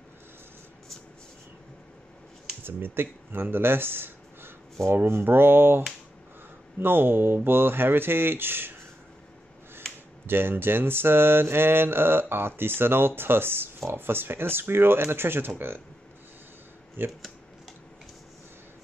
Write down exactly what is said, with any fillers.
It's a mythic nonetheless. Ballroom Brawl, Noble Heritage, Jen Jensen, and a Artisanal Tusk for first pack, and a Squirrel and a Treasure Token. Yep.